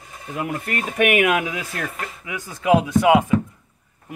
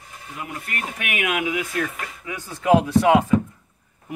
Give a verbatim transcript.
is I'm going to feed the paint onto this here. This is called the soffit.